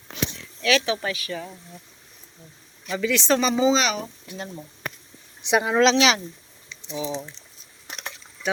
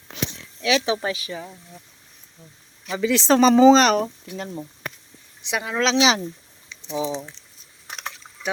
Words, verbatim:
Eto pa siya. Mabilis to mamunga, oh. Tingnan mo. Isang ano lang yan. Oh.